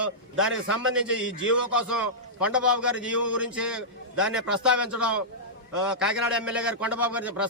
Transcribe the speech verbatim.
దానికి సంబంధించి ఈ జీవో కోసం కొండబాబు గారి జీవో గురించి దాన్ని ప్రస్తావించడం కాకినాడ ఎమ్మెల్యే గారు కొండబాబు గారి